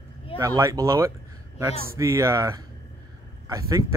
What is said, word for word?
Yeah. That light below it. That's yeah. the, uh, I think